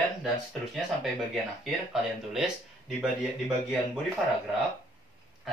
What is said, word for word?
dan seterusnya sampai bagian akhir kalian tulis di bagian, di bagian body paragraph